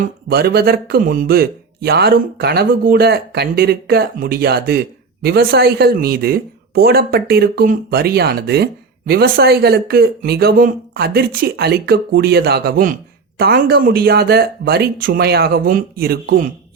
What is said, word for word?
வருவதற்கு முன்பு யாரும் கனவு கூட கண்டிருக்க முடியாது. விவசாயிகள் மீது போடப்பட்டிருக்கும் வரியானது விவசாயிகளுக்கு மிகவும் அதிர்ச்சி அளிக்கக்கூடியதாகவும் தாங்க முடியாத வரி சுமையாகவும் இருக்கும்.